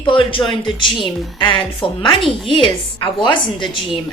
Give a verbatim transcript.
people join the gym, and for many years I was in the gym